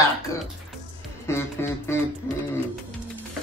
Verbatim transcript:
Caraca.